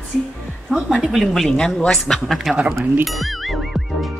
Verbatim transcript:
sih? Kamu mandi guling-gulingan, luas banget kamar mandi.